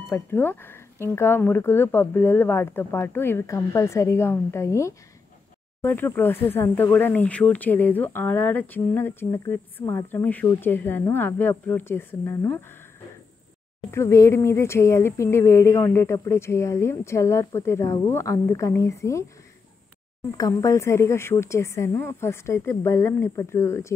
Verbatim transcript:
దుప్పట్లు, ఇంకా మురుకులు పబ్బులు వాటితో పాటు ఇవి కంపల్సరీగా ఉంటాయి. దుప్పట్లు ప్రాసెస్ అంతా కూడా నేను షూట్ చేయలేదు, ఆడాడ చిన్న చిన్న క్లిప్స్ మాత్రమే షూట్ చేశాను, అవే అప్లోడ్ చేస్తున్నాను. ఇట్లు వేడి మీదే చేయాలి, పిండి వేడిగా ఉండేటప్పుడే చేయాలి, చల్లారిపోతే రావు. అందుకనేసి కంపల్సరీగా షూట్ చేశాను. ఫస్ట్ అయితే బెల్లం నిప్పట్లు